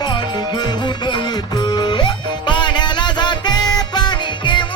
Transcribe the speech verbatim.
पाणी घेऊन येते.